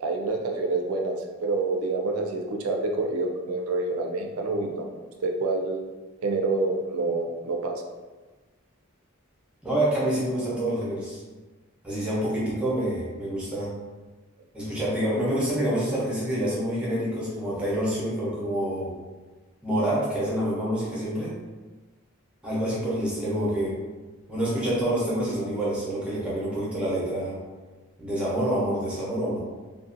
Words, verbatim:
Hay unas canciones buenas, pero digamos así, escuchar de corrido como el regional mexicano, uy, no. ¿Usted cuál género no, no pasa? No, es que a mí sí me gustan todos los géneros. Así sea un poquitico, me, me gusta escuchar, digamos, no me gustan, digamos, esos artistas que ya son muy genéricos, como Taylor Swift o como Morat, que hacen la misma música siempre. Algo así por el estilo, como que uno escucha todos los temas y son iguales, solo que le cambian un poquito la letra. ¿Desamor o amor? ¿Desamor o amor?